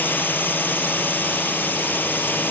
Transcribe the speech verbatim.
(no speech)